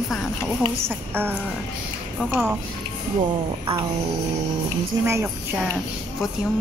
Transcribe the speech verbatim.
飯好好食啊！嗰、那個和牛唔知咩肉醬，佛跳